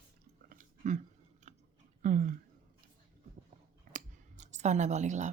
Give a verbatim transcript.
Mm. Mm. It's found I body love.